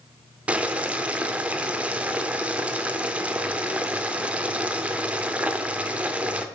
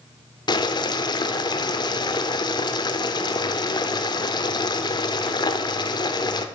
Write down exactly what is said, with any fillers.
(no speech)